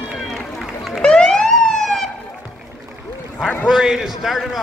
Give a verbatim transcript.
Our parade has started off.